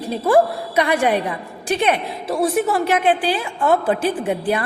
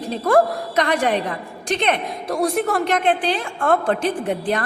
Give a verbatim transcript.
लिखने को कहा जाएगा। ठीक है, तो उसी को हम क्या कहते हैं, अपठित गद्यांश